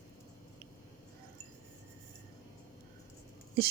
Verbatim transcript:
İş